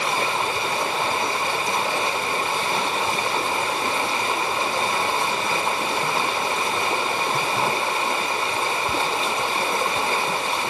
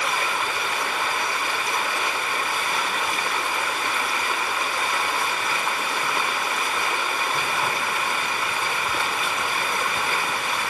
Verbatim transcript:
(no speech)